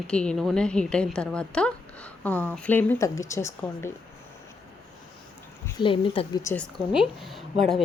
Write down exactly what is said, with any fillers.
మనకి నూనె హీట్ అయిన తర్వాత ఫ్లేమ్ని తగ్గించేసుకోండి. ఫ్లేమ్ని తగ్గించేసుకొని వడ